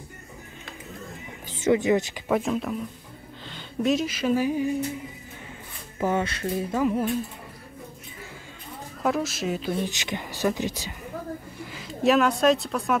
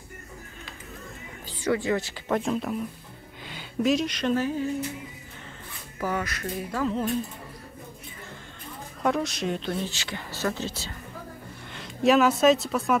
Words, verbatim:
Все, девочки, пойдем домой. Бери Шинель. Пошли домой. Хорошие тунички, смотрите. Я на сайте посмотрела.